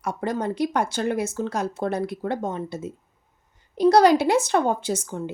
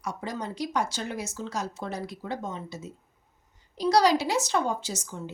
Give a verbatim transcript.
అప్పుడే మనకి పచ్చళ్ళు వేసుకొని కలుపుకోవడానికి కూడా బాగుంటుంది. ఇంకా వెంటనే స్టవ్ ఆఫ్ చేసుకోండి.